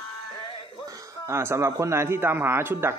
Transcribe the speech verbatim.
อ่าสำหรับคนไหนที่ตามหาชุดดัก